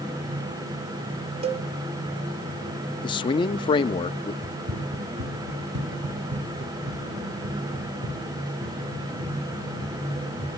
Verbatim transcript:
The swinging framework